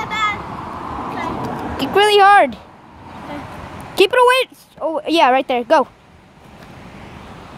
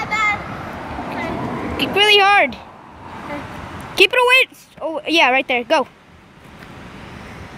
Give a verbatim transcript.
Kick really hard. Keep it away. Oh, yeah, right there. Go.